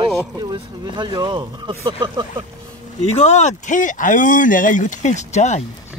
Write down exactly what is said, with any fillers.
이게 왜, 왜 살려? 이거 테일, 아유, 내가 이거 테일 진짜.